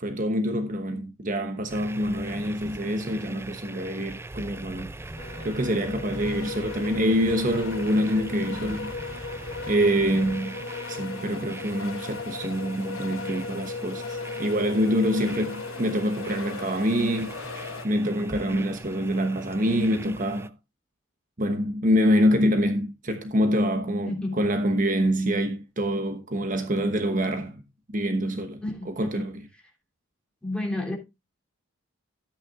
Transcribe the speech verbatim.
Fue todo muy duro, pero bueno, ya han pasado como nueve años desde eso y ya me acostumbré a vivir con mi hermano. Creo que sería capaz de vivir solo también. He vivido solo, hubo un año en el que viví solo. Eh, sí, pero creo que uno se acostumbra como con el tiempo a las cosas. Igual es muy duro, siempre me toca comprar el mercado a mí, me toca encargarme las cosas de la casa a mí, me toca, bueno, me imagino que a ti también, ¿cierto? ¿Cómo te va como con la convivencia y todo, como las cosas del hogar viviendo sola o con tu novia? Bueno, la